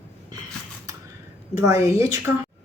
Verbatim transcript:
два яєчка,